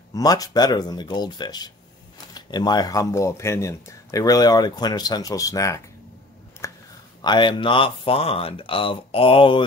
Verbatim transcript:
much better than the goldfish, in my humble opinion. They really are the quintessential snack. I am not fond of all